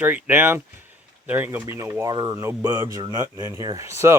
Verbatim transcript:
straight down, there ain't gonna be no water or no bugs or nothing in here. So